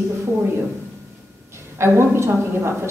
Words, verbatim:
before you. I won't be talking about